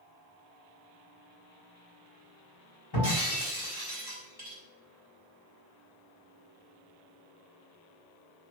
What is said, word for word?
(no speech)